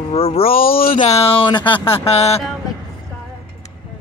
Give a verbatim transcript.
Roll down. Roll down like